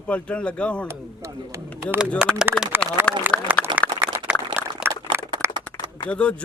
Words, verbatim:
ਪਲਟਣ ਲੱਗਾ ਹੁਣ ਜਦੋਂ ਜ਼ੁਲਮ ਦੀ ਇੰਤਹਾ ਹੋ ਗਈ ਜਦੋਂ